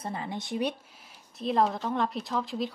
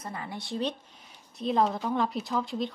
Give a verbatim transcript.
ศาสนาในชีวิตที่เราจะต้องรับผิดชอบชีวิต